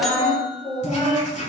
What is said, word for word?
(no speech)